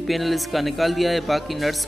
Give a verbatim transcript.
Panel इसका निकाल दिया है। बाकी नट्स